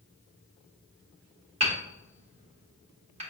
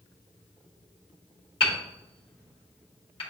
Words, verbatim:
(no speech)